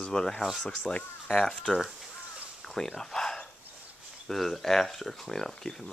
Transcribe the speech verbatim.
This is what a house looks like after cleanup. This is after cleanup, keep in mind.